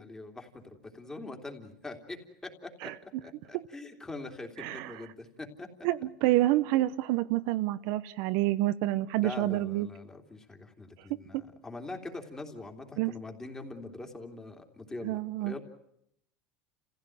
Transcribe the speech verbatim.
يعني باحمد رب كان زمانه قتلني يعني كنا خايفين منه جدًا. طيب أهم حاجة صاحبك مثلًا ما اعترفش عليك مثلًا، ما حدش لا، غدر لا، لا، بيك؟ لا، لا، ما فيش حاجة إحنا الاتنين عملناها كده في نزوة عامةً كنا نفس معديين جنب المدرسة قُلنا ما ت آه، يالّا، آه. فيالّا.